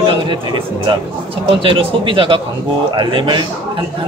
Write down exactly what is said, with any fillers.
생각을 해드리겠습니다. 첫 번째로 소비자가 광고 알림을 한,